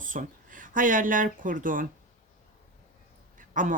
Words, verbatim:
hayaller kurdun ama